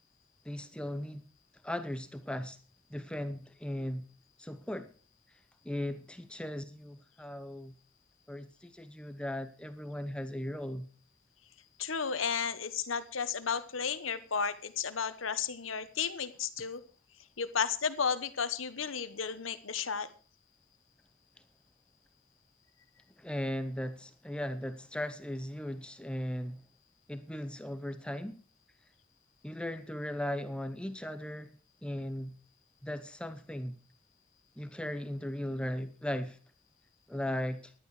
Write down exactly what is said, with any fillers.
They still need others to pass, defend, and support. It teaches you how, or it teaches you that everyone has a role. True, and it's not just about playing your part, it's about trusting your teammates too. You pass the ball because you believe they'll make the shot. And that's, yeah, that trust is huge and it builds over time. You learn to rely on each other, and that's something you carry into real ri- life. Like